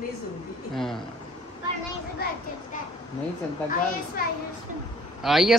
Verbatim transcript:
नहीं सुनती। हाँ नहीं चलता क्या? I S